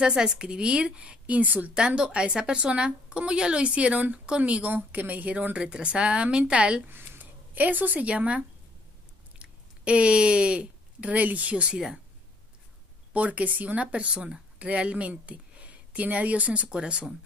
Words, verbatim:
a escribir insultando a esa persona, como ya lo hicieron conmigo, que me dijeron retrasada mental. Eso se llama eh, religiosidad. Porque si una persona realmente tiene a Dios en su corazón